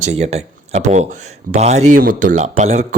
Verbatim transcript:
ചെയ്യട്ടെ. അപ്പോൾ ഭാര്യയുമൊത്തുള്ള പലർക്കും